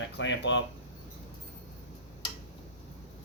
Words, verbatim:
Clamp up.